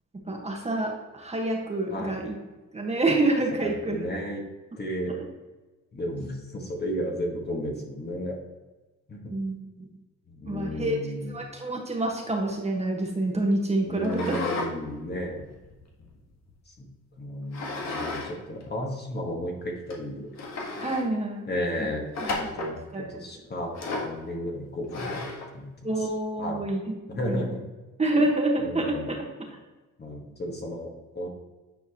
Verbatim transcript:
やっぱ朝早くがいいかね、なんか行くの。ね、行って、でも、それ以外は全部混んでるんですもんね。うん、うまあ、平日はん、気持ちましかもしれないですね、土日に比べうて。ん、ね。そっか。まあ、ちょっと、淡路島ももう一回行きたいんで、はいはい。ええ、ちょっと今年か来年ぐらい行こうかなと思ってます。はおー、いいですい。ね。うん、まあ、ちょっとその、